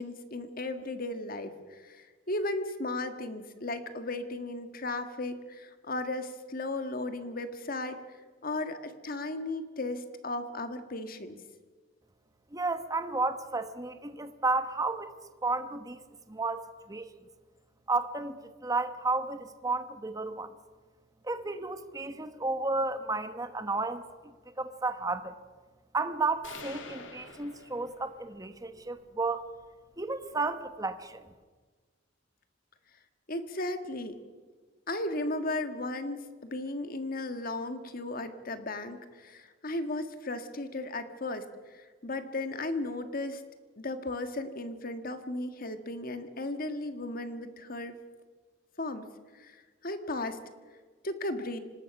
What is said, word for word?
in everyday life. Even small things like waiting in traffic or a slow loading website or a tiny test of our patience. Yes, and what's fascinating is that how we respond to these small situations often reflect how we respond to bigger ones. If we lose patience over minor annoyance, it becomes a habit. And that same impatience shows up in relationship, work, even self reflection. Exactly. I remember once being in a long queue at the bank. I was frustrated at first, but then I noticed the person in front of me helping an elderly woman with her forms. I paused, took a breath,